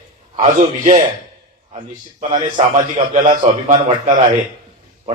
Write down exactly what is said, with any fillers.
हा जो विजय आहे हा निश्चितपणाने सामाजिक आपल्याला स्वाभिमान वाटणार आहे.